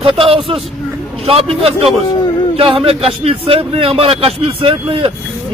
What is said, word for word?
खता शॉपिंग गमज क्या हमें कश्मीर सेफ नहीं, हमारा कश्मीर सेफ नहीं है।